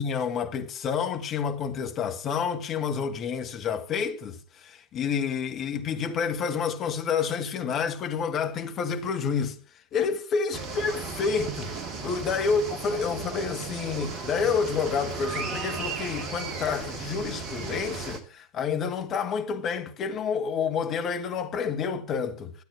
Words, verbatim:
tinha uma petição, tinha uma contestação, tinha umas audiências já feitas, e, e pedir para ele fazer umas considerações finais que o advogado tem que fazer para o juiz. Ele fez perfeito. Daí eu, eu, falei, eu falei assim, daí o advogado ele falou que quando trata de jurisprudência, ainda não está muito bem, porque ele não, o modelo ainda não aprendeu tanto.